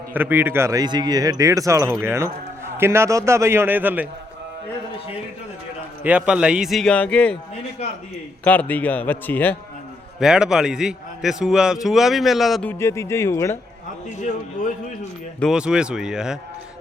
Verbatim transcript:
Repeat ਕਰ ਰਹੀ ਸੀਗੀ ਇਹ ਡੇਢ ਸਾਲ ਹੋ ਗਿਆ ਇਹਨੂੰ। ਕਿੰਨਾ ਦੁੱਧ ਆ ਬਈ ਹੁਣ ਇਹ ਥੱਲੇ? ਇਹ ਥੱਲੇ ਛੇ ਲੀਟਰ ਦੇ ਦੇਣਾ। ਇਹ ਆਪਾਂ ਲਈ ਸੀ ਗਾਂ ਕਿ ਨਹੀਂ? ਨਹੀਂ ਘਰ ਦੀ ਹੈ। ਘਰ ਦੀ ਗਾਂ ਵੱਛੀ ਹੈ? ਹਾਂਜੀ। ਵੈੜ ਪਾਲੀ ਸੀ ਤੇ ਸੂਆ ਸੂਆ ਵੀ ਮੇਲਾ ਦਾ ਦੂਜੇ ਤੀਜੇ ਹੀ ਹੋਊਗਾ ਨਾ? ਹਾਂ ਤੀਜੇ ਦੋ ਸੂਏ ਸੂਈ ਹੈ। ਦੋ ਸੂਏ ਸੂਈ ਹੈ ਹੈ